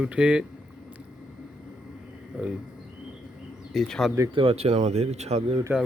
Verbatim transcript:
উঠে ওই এই ছাদ দেখতে পাচ্ছেন আমাদের ছাদে উঠে